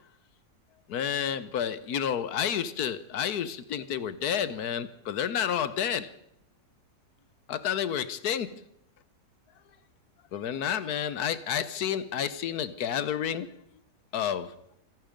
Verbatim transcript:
Man, but you know, I used to I used to think they were dead, man, but they're not all dead. I thought they were extinct. But they're not, man. I I seen I seen a gathering of